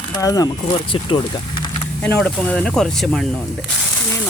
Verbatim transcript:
അപ്പോൾ അത് നമുക്ക് കുറച്ചിട്ട് കൊടുക്കാം. അതിനോടൊപ്പം തന്നെ കുറച്ച് മണ്ണുമുണ്ട്. ഇനി